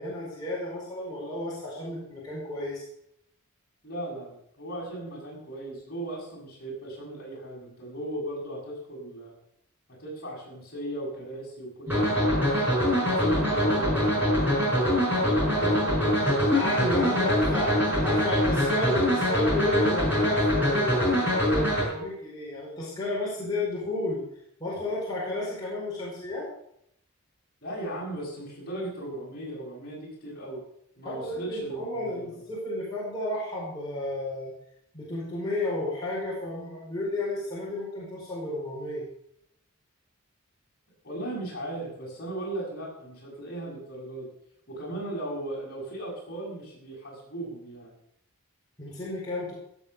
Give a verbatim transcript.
هنا زيادة مثلا، ولا هو بس عشان المكان كويس؟ لا لا، هو عشان المكان كويس، جوه اصلا مش هيبقى شامل اي حاجه. انت جوه برضو هتدخل، هتدفع شمسيه وكراسي وكل حاجه. يعني التذكرة بس دي الدخول، وادخل ادفع كراسي كمان وشمسيات؟ لا يا عم، بس مش لدرجه أربعمية. أربعمية دي كتير قوي، ما حتى وصلتش ال- هو ل الصيف اللي فات ده رحب ب تلتمية وحاجة، فبيقول لي يعني السنة دي ممكن توصل ل اربعمية. والله مش عارف، بس انا بقول لك لا، مش هتلاقيها للدرجه دي. وكمان لو لو في اطفال مش بيحاسبوهم يعني. من سن كام؟